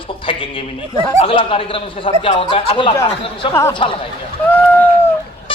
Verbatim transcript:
इसको फेंकेंगे भी नहीं। अगला कार्यक्रम इसके साथ क्या होता है, अगला कार्यक्रम सब पूछा लगाएंगे।